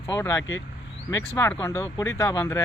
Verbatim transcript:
powder ಹಾಕಿ mix ಮಾಡಿಕೊಂಡು ಕುಡಿತಾ ಬಂದರೆ